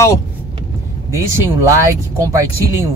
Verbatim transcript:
Deixem o like, compartilhem o